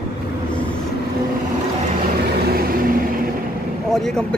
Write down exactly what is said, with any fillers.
और ये कंपनी